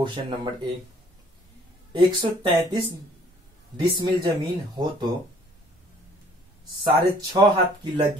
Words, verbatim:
question number एक, एक सौ तैतीस डिसमिल जमीन हो तो साढ़े छह हाथ की लगी